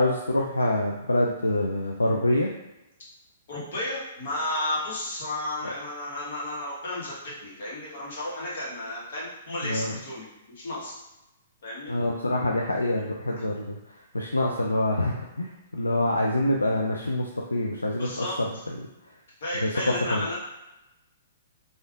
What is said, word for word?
عاوز تروح بلد غربية؟ اوروبيه. ما بص، ما انا انا أنا ربنا مثبتني فاهمني، فانا مش هروح هناك. انا فاهم هم اللي اه يثبتوني مش ناقص. فاهمني. اه بصراحة دي حقيقة الوجهة نظر، مش ناقص اللي هو اللي هو عايزين نبقى ماشيين مستقيم، مش عايزين نتأثر بالظبط. ب- كفايه كفايه اللي احنا بصفاتنا. عملناه